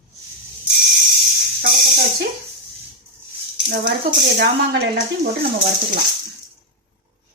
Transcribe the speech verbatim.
Stove பற்ற வச்சு இந்த வறுக்கக்கூடிய ஜாமான்கள் எல்லாத்தையும் போட்டு நம்ம வறுத்துக்கலாம்.